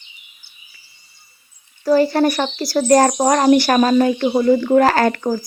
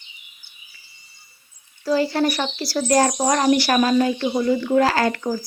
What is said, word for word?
তো এখানে সবকিছু দেওয়ার পর আমি সামান্য একটু হলুদ গুঁড়া অ্যাড করছি।